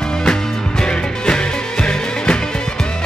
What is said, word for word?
(no speech)